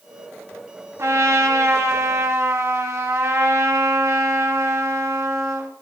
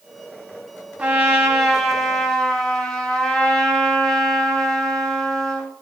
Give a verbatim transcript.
(no speech)